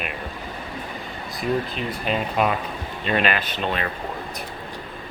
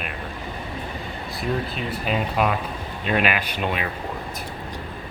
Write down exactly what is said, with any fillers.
Syracuse Hancock International Airport.